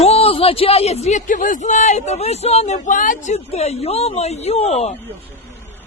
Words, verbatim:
Що означає, звідки ви знаєте? Ви що, не бачите? Йо-моє!